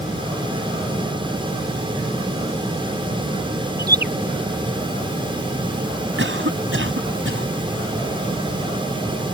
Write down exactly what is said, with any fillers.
(no speech)